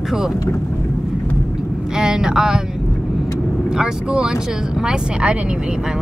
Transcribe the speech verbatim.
Cool. And um, our school lunches, my I didn't even eat my lunch.